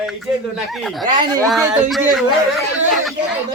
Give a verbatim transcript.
এইটাই তো নাকি?